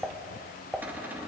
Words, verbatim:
(no speech)